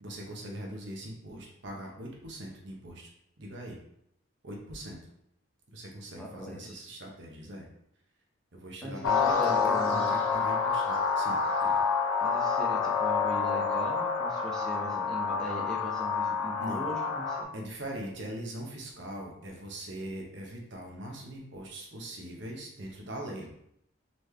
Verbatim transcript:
você consegue reduzir esse imposto, pagar oito por cento de imposto. Diga aí, oito por cento. Você consegue ah, fazer essas estratégias, é. Eu vou estudar. Sim. Mas isso seria tipo algo ilegal? Como se fosse evasão fiscal? É diferente. A elisão fiscal é você evitar o máximo de impostos possíveis dentro da lei.